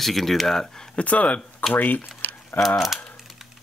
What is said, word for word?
you can do that. It's not a great uh,